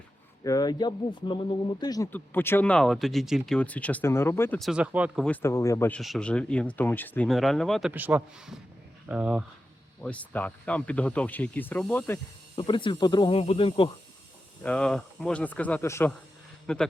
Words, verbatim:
Я був на минулому тижні, тут починали тоді тільки оцю частину робити, цю захватку виставили, я бачу, що вже і в тому числі мінеральна вата пішла. Ось так, там підготовчі якісь роботи. Ну, в принципі, по другому будинку можна сказати, що не так